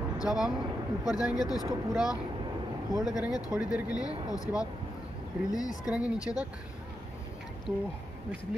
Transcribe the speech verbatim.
जब हम ऊपर जाएंगे तो इसको पूरा होल्ड करेंगे थोड़ी देर के लिए और उसके बाद रिलीज़ करेंगे नीचे तक। तो बेसिकली